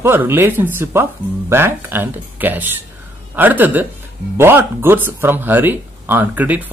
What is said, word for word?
for relationship of bank and cash. அடுத்தது bought goods from Hari on credit